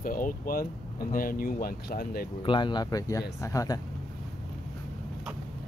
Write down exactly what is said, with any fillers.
The old one and uh-huh. then a new one, client library. Client library, yeah, yes. I heard that.